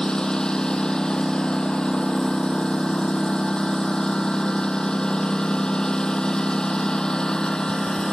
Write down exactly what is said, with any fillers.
(no speech)